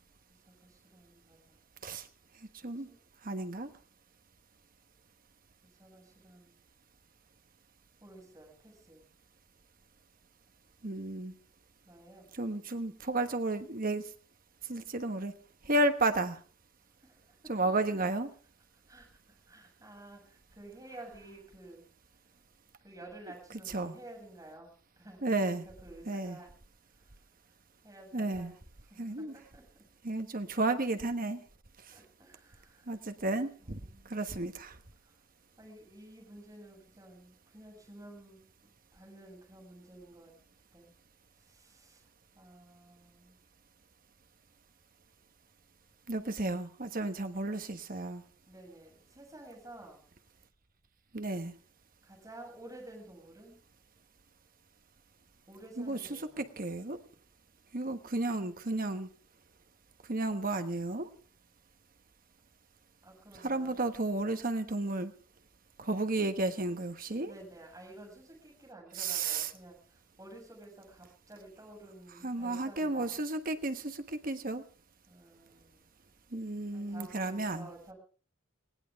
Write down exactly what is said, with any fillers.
좀 아닌가? 음, 좀, 좀 포괄적으로 얘기했을지도 모르. 해열바다. 좀 어거진가요? 아, 그 해열이 그, 그 열을 낮추는 해열인가요? 네. 그 네. 네. 이건 좀 조합이긴 하네. 어쨌든 그렇습니다. 아니, 이 문제는 그냥 그냥 주면 받는 그런 문제인 것 같아. 아... 여보세요. 어쩌면 잘 모를 수 있어요. 네네. 세상에서 네. 가장 오래된 동물은? 오래 이거 수수께끼예요? 이거 그냥 그냥 그냥 뭐 아니에요? 사람보다 더 오래 사는 동물 거북이 얘기하시는 거예요 혹시? 네네. 아 이건 수수께끼로 안 들어가나요? 그냥 머릿속에서 갑자기 떠오르는. 아, 뭐 하긴 뭐 수수께끼는 수수께끼죠. 음, 음 그러면